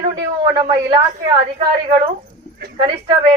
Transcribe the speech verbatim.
ನೀವು ನಮ್ಮ ಇಲಾಖೆಯ ಅಧಿಕಾರಿಗಳು ಕನಿಷ್ಠ